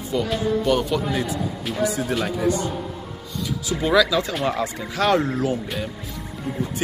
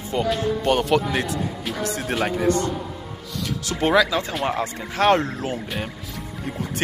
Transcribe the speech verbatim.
before, but unfortunately it will still do like this. So but right now I want to ask him how long um, it will take